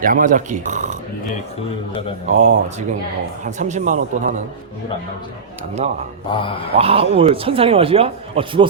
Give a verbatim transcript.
야마자키. 이게 그 가가는. 어 지금 뭐 한 삼십만 원 돈 하는. 이걸 안 나오지? 안 나와. 와, 와, 오, 천상의 맛이야? 어 죽었어.